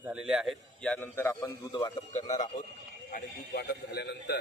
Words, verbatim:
झालेले आहेत। यानंतर आपण दूध वाटप करणार आहोत आणि दूध वाटप झाल्यानंतर